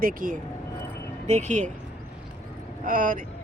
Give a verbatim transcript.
देखिए देखिए और